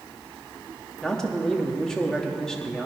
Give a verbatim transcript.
Not to believe in mutual recognition beyond